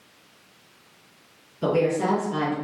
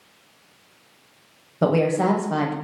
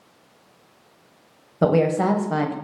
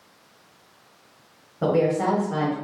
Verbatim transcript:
But we are satisfied